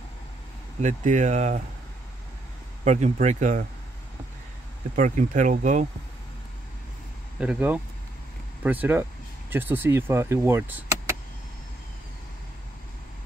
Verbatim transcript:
let the uh, parking brake, uh, the parking pedal go. Let it go. Press it up just to see if uh, it works.